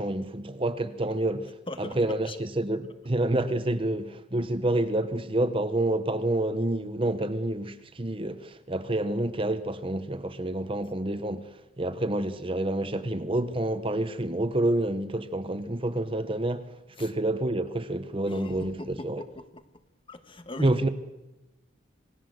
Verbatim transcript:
il me faut trois quatre torgnoles. Après, il y a ma mère qui essaie de, il y a ma mère qui essaie de, de le séparer, il la pousse, il dit, oh, pardon, euh, pardon, euh, Nini, ou non, pas Nini, ou je sais plus ce qu'il dit. euh. Et après, il y a mon oncle qui arrive, parce que mon oncle il est encore chez mes grands-parents pour me défendre. Et après, moi, j'essaie- j'arrive à m'échapper, il me reprend par les cheveux, il me recolle au mur, il me dit, toi, tu peux encore une fois comme ça à ta mère, je te fais la peau, et après, je suis allé pleurer dans le grenier toute la soirée. Ah Mais au oui. final,